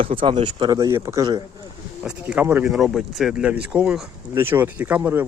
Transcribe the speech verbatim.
Олександрович передає, покажи. Ось такі камери він робить. Це для військових. Для чого такі камери?